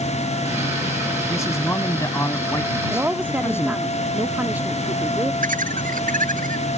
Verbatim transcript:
Missus Norman de R. Whitehouse. But all of a sudden, no punishment could be good.